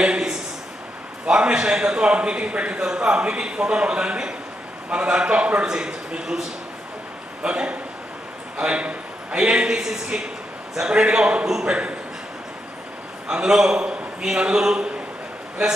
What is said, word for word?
Formation అయిన తర్వాత వాడు మీటింగ్ పెట్టిన తర్వాత ఆ మీటింగ్ ఫోటోను ఒకదాన్ని మన దాంట్లో అప్లోడ్ చేయొచ్చు మీ గ్రూప్స్. Okay right. ఐఎన్టీసీస్కి సెపరేట్గా ఒక గ్రూప్ పెట్టండి, అందులో మీ నలుగురు